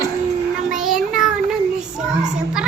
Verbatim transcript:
நம்ம என்ன ஒன்று சூப்பராக